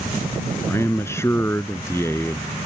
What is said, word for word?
I am assured of the